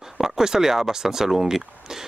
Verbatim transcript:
ma questa li ha abbastanza lunghi.